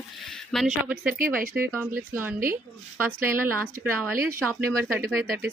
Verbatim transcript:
మన షాప్ వచ్చేసరికి వైష్ణవి కాంప్లెక్స్లో అండి, ఫస్ట్ లైన్లో లాస్ట్కి రావాలి. Shop number thirty five thirty